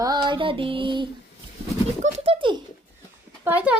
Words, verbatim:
Bye, Daddy. Let's go to Daddy. Bye, Daddy.